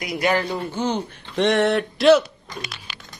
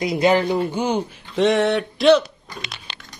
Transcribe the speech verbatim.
tinggal nunggu beduk.